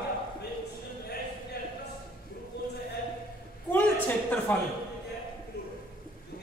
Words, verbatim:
कुल क्षेत्रफल